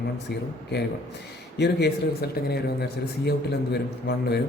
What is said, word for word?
One zero carry one. ഈ ഒരു കേസിൽ റിസൾട്ട് എങ്ങനെ വരുമെന്ന് വെച്ചാൽ സി ഔട്ടിൽ എന്ത് വരും? വൺ വരും.